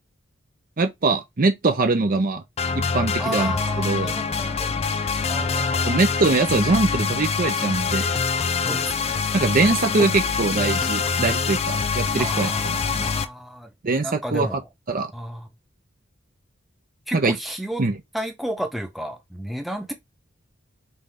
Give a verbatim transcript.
やっぱネット張るのがまあ一般的なんですけど、ネットのやつをジャンプで飛び越えちゃうんで、なんか連作が結構大事、大事というか、やってる人はやってる。連作を張ったら、結構費用対効果というか、値段って